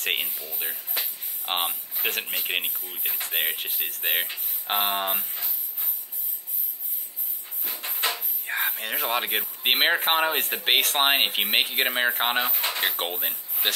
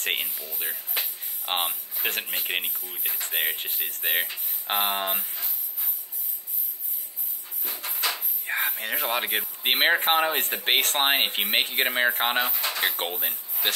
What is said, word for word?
say in Boulder. Um, doesn't make it any cooler that it's there, it just is there. Um, yeah, man, there's a lot of good. The Americano is the baseline. If you make a good Americano, you're golden.